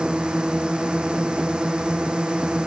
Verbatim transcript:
(no speech)